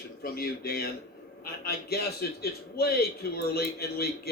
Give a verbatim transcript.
From you, Dan. I, I guess it's, it's way too early, and we get